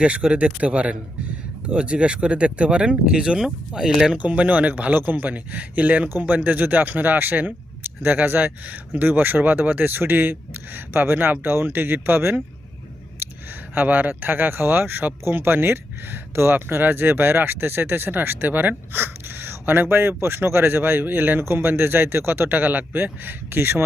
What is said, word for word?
জিজ্ঞেস করে দেখতে পারেন। তো জিজ্ঞেস করে দেখতে পারেন কী জন্য। ইলিয়ান কোম্পানি অনেক ভালো কোম্পানি। ইলিয়ান কোম্পানিতে যদি আপনারা আসেন, দেখা যায় দুই বছর বাদে বাদে ছুটি পাবেন, আপ ডাউন টিকিট পাবেন, আবার থাকা খাওয়া সব কোম্পানির। তো আপনারা যে বাইরে আসতে চাইতেছেন আসতে পারেন। অনেক ভাই প্রশ্ন করে যে ভাই ইলিয়ান কোম্পানিতে যাইতে কত টাকা লাগবে, কী সময়